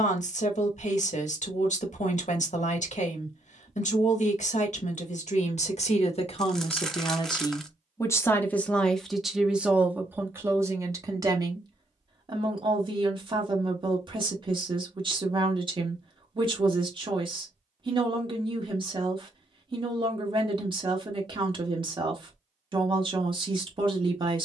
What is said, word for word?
advanced several paces towards the point whence the light came, and to all the excitement of his dream succeeded the calmness of reality. Which side of his life did he resolve upon closing and condemning? Among all the unfathomable precipices which surrounded him, which was his choice? He no longer knew himself. He no longer rendered himself an account of himself. Jean Valjean, seized bodily by